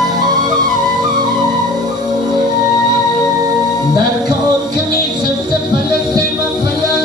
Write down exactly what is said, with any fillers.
Dan